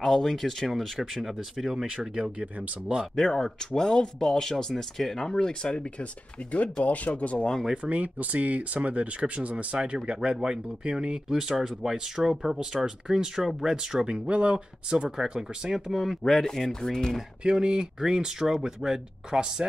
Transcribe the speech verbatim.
I'll link his channel in the description of this video. Make sure to go give him some love. There are twelve ball shells in this kit, and I'm really excited because a good ball shell goes a long way for me. You'll see some of the descriptions on the side here. We got red, white, and blue peony, blue stars with white strobe, purple stars with green strobe, red strobing willow, silver crackling chrysanthemum, red and green peony, green strobe with red crosset,